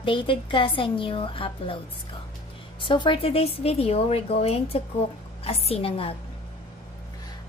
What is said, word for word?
updated ka sa new uploads ko. So for today's video, we're going to cook a sinangag.